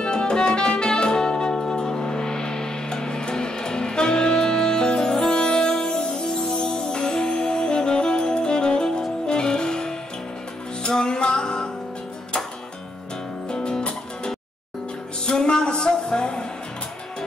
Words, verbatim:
Soon mama, soon mama so fair.